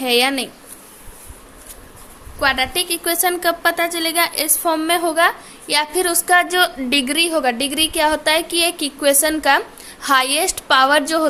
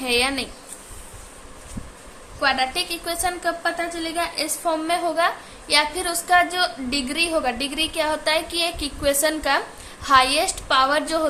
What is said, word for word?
है या नहीं। क्वाड्रेटिक इक्वेशन कब पता चलेगा, इस फॉर्म में होगा या फिर उसका जो डिग्री होगा, डिग्री क्या होता है कि एक इक्वेशन का हाईएस्ट पावर जो